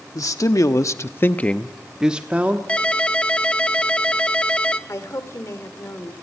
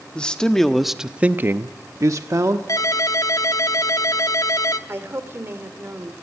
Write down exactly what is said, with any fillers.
The stimulus to thinking is found. I hope you may have known